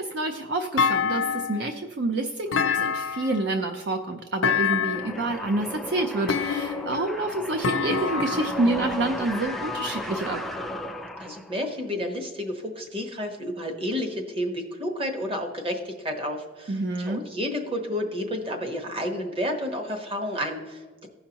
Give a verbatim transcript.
Mir ist neulich aufgefallen, dass das Märchen vom Listingfuchs in vielen Ländern vorkommt, aber irgendwie überall anders erzählt wird. Warum laufen solche ähnlichen Geschichten je nach Land dann so unterschiedlich ab? Also Märchen wie der listige Fuchs, die greifen überall ähnliche Themen wie Klugheit oder auch Gerechtigkeit auf. Tja, und Mhm. jede Kultur, die bringt aber ihre eigenen Werte und auch Erfahrungen ein.